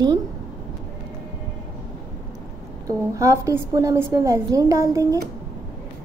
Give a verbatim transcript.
तो half tea spoon हम इसमें वैसलीन डाल देंगे।